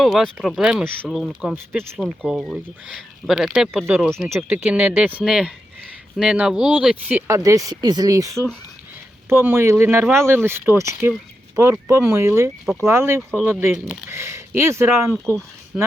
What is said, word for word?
У вас проблеми з шлунком, з підшлунковою. Берете подорожничок, тільки не десь не, не на вулиці, а десь із лісу. Помили, нарвали листочків, помили, поклали в холодильник. І зранку